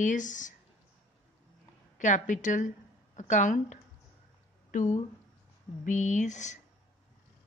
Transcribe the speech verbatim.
is capital account, two B's